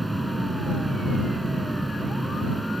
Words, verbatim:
(no speech)